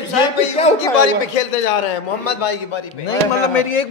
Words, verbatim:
ये भाई उनकी बारी पे खेलते जा रहे हैं, मोहम्मद भाई की बारी पे। नहीं मतलब मेरी एक